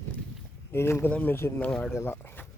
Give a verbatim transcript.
இது இங்கே தான் மேய்ச்சிருந்தாங்க ஆடெல்லாம்.